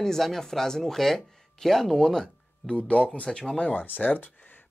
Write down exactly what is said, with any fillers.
finalizar minha frase no Ré, que é a nona do Dó com sétima maior, certo?